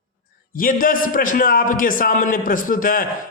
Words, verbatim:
ये दस प्रश्न आपके सामने प्रस्तुत है।